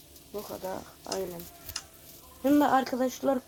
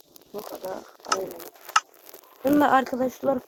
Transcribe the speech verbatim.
Bu kadar. Aynen. Şimdi arkadaşlar